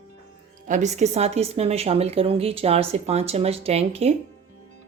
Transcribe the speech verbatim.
अब इसके साथ ही इसमें मैं शामिल करूँगी चार से पाँच चम्मच टैंग के।